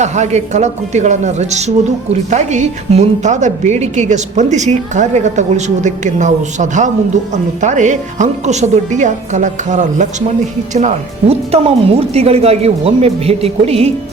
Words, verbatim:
ಹಾಗೆ ಕಲಾಕೃತಿಗಳನ್ನು ರಚಿಸುವುದು ಕುರಿತಾಗಿ ಮುಂತಾದ ಬೇಡಿಕೆಗೆ ಸ್ಪಂದಿಸಿ ಕಾರ್ಯಗತಗೊಳಿಸುವುದಕ್ಕೆ ನಾವು ಸದಾ ಮುಂದು ಅನ್ನುತ್ತಾರೆ ಅಂಕುಶದೊಡ್ಡಿಯ ಕಲಾಕಾರ ಲಕ್ಷ್ಮಣ್ ಹಿಚನಾಳ್. ಉತ್ತಮ ಮೂರ್ತಿಗಳಿಗಾಗಿ ಒಮ್ಮೆ ಭೇಟಿ ಕೊಡಿ.